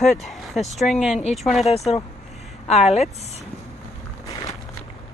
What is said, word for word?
Put the string in each one of those little eyelets.